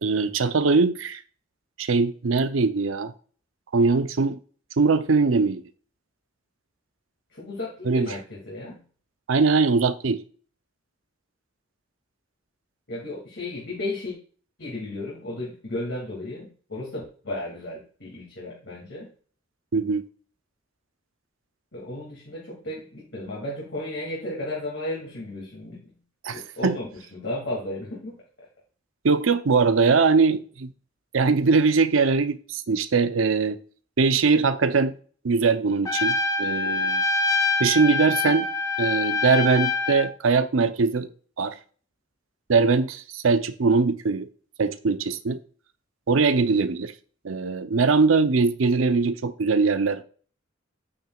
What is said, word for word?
Ee, Çatalhöyük şey neredeydi ya? Konya'nın Çum, Çumra köyünde miydi? Çok uzak değil Öyle mi bir şey. merkeze ya? Aynen aynen uzak değil. Ya bir şey bir Beyşehir'i biliyorum. O da gölden dolayı. Orası da bayağı güzel bir ilçe bence. Hı hı. Ve onun dışında çok da gitmedim. Ama bence Konya'ya yeteri kadar zaman ayırmışım gibi şimdi. Olmamışım. Daha fazlaydı. Yok yok bu arada ya hani yani gidilebilecek yerlere gitmişsin. İşte e, Beyşehir hakikaten güzel bunun için. E, kışın gidersen e, Derbent'te kayak merkezi var. Derbent Selçuklu'nun bir köyü. Selçuklu ilçesinin. Oraya gidilebilir. E, Meram'da gez- gezilebilecek çok güzel yerler